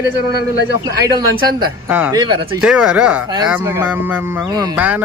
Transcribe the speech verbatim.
रोनाल्डोलाई चाहिँ आफ्नो आइडल मान्छ नि त, त्यही भएर चाहिँ त्यही भएर